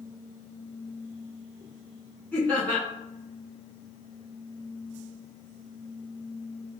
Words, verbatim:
(no speech)